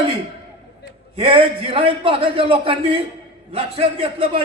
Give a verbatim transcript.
हे जिरायत भागाच्या लोकांनी लक्षात घेतलं पाहिजे.